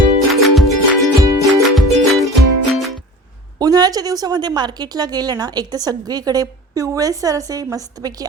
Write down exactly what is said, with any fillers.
उन्हाळ्याच्या दिवसामध्ये मार्केटला गेलं ना, एक तर सगळीकडे पिवळेसर असे मस्तपैकी